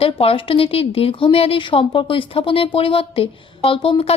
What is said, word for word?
তার পররাষ্ট্রনীতির দীর্ঘমেয়াদী সম্পর্ক স্থাপনের পরিবর্তে অল্পকাল